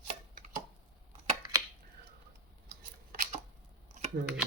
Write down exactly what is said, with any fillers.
Hmm.